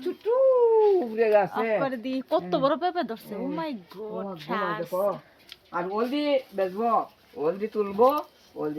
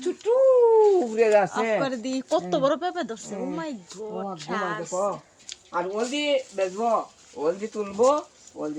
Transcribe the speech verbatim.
চুটু উড়ে যাচ্ছে করে দি কত বড় পেঁপে ধরছে ও মাই গড আর ওলদি বেজবো ওলদি তুলবো